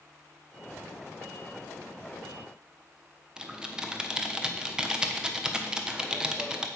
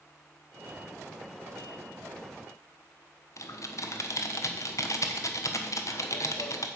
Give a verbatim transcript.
(no speech)